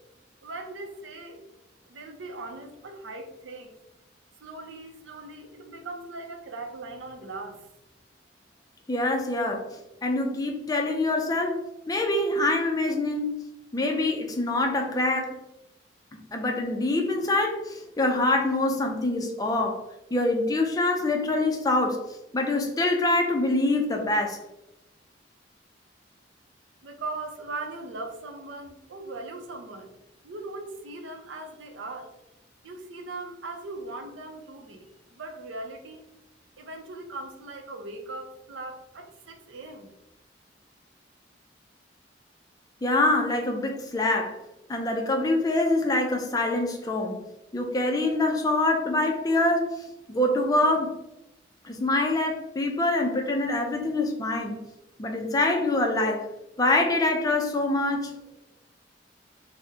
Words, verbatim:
When they say they'll be honest but hide things, slowly, slowly, it becomes like a cracked line on glass. Yes, yeah. And you keep telling yourself, maybe I'm imagining, maybe it's not a crack, but in deep inside, your heart knows something is off. Your intuition literally shouts, but you still try to believe the best. Because when you love someone or value someone, you don't see them as they are. You see them as you want them to be. But reality eventually comes like a wake up slap at six a m. Yeah, like a big slab. And the recovery phase is like a silent storm. You carry in the short, white tears, go to work, smile at people, and pretend that everything is fine. But inside, you are like, why did I trust so much?